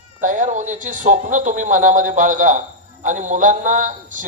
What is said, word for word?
तयार होण्याची स्वप्न तुम्ही मनामध्ये बाळगा आणि मुलांना